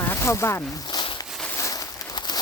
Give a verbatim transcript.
หาเข้าบ้าน